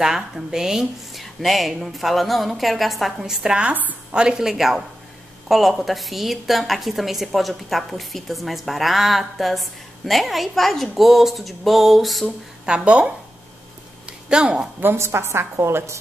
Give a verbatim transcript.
usar também, né? Não fala, não, eu não quero gastar com strass. Olha que legal. Coloca outra fita. Aqui também você pode optar por fitas mais baratas, né? Aí vai de gosto, de bolso, tá bom? Então, ó, vamos passar a cola aqui